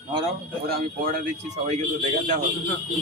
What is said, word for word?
ধরো ওরা আমি পড়া দিচ্ছি, সবাইকে তো দেখাতে হবে।